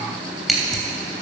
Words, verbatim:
(no speech)